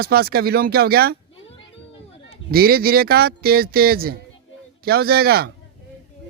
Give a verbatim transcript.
आसपास का विलोम क्या हो गया? धीरे धीरे का तेज तेज क्या हो जाएगा?